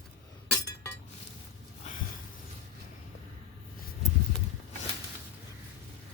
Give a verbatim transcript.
(no speech)